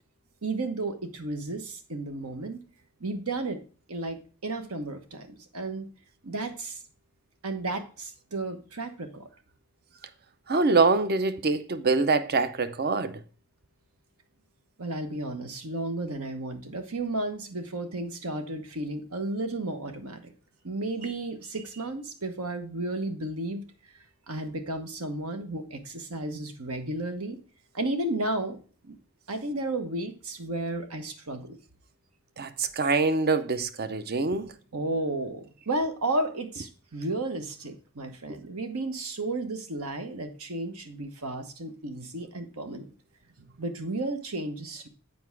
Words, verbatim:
even though it resists in the moment, we've done it in like enough number of times, and that's and that's the track record. How long did it take to build that track record? Well, I'll be honest, longer than I wanted. A few months before things started feeling a little more automatic. Maybe six months before I really believed I had become someone who exercises regularly. And even now, I think there are weeks where I struggle. That's kind of discouraging. Oh, well, or it's realistic, my friend. We've been sold this lie that change should be fast and easy and permanent. But real change is slow.